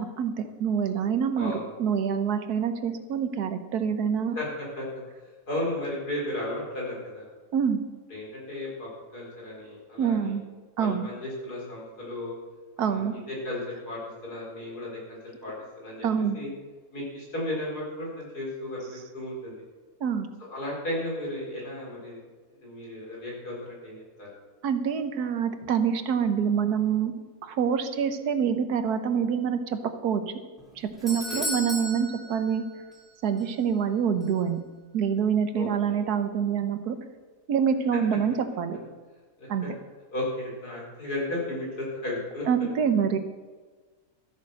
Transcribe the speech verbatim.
అంతే. నువ్వెలా అయినా మారు. అవును. నువ్వు ఏ అలవాట్లైనా చేసుకో. నీ క్యారెక్టర్ ఏదైనా అవును. మరి ఇప్పుడే మీరు అలవాట్లన్నారు కదా! హ్మ్. ఇప్పుడేంటంటే పబ్ కల్చర్ అని, అలా హ్మ్. అని వాళ్ళు అవును. పనిచేస్తున్న సంస్థలో ఆహ్, అవును. ఇదే కల్చర్ పాటిస్తున్నారు. నేను గూడా అదే కల్చర్ పాటిస్తున్నా అని అవును. జెప్పేసి మీకిష్టం లేని అలవాట్లు కూడా తను చేస్తూ కనిపిస్తూ ఉంటుంది. ఆ! సో, అలాంటి టైంలో మీరు ఎలా మరి మీరు రియాక్ట్ అవుతారంటే ఏం జెప్తారు? అంటే ఇంకా అది తనిష్టమండి. మనం ఫోర్స్ చేస్తే మేబీ తర్వాత మేబీ మనకు చెప్పకపోవచ్చు. ఓకే. చెప్తున్నప్పుడు మనం ఏమని చెప్పాలి? సజెషన్ ఇవ్వాలి వద్దు అని. లేదు వినట్లేదు ఓకే. అలానే తాగుతుంది అన్నప్పుడు లిమిట్‌లో ఉండమని చెప్పాలి. అంతే. ఓకే. తాగితే గనుక లిమిట్‌లో తాగు. అంతే మరి.